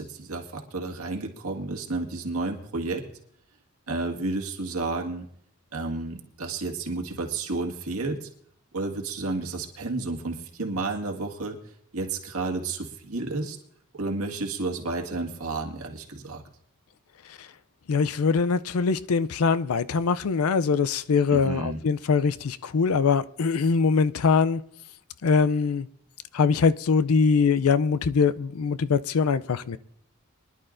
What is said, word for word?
jetzt dieser Faktor da reingekommen ist, ne, mit diesem neuen Projekt, äh, würdest du sagen, ähm, dass jetzt die Motivation fehlt? Oder würdest du sagen, dass das Pensum von viermal in der Woche jetzt gerade zu viel ist? Oder möchtest du das weiterhin fahren, ehrlich gesagt? Ja, ich würde natürlich den Plan weitermachen, ne? Also das wäre auf Mhm. jeden Fall richtig cool, aber momentan ähm, habe ich halt so die ja, Motivier Motivation einfach nicht.